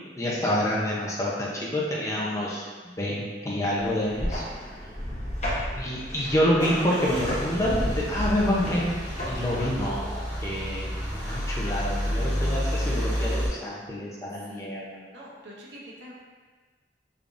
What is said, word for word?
Ya estaba grande, no estaba tan chico, tenía unos veinte y algo de años. Y, y yo lo vi porque me lo recomendaron. De, ah, me banqué. Y lo vi, no. Eh, una chulada. Primero que nada, se bloquea de Los Ángeles, Adán y Eva. No, tu açık etiket